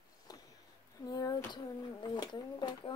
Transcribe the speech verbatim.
I need to turn the thing back on.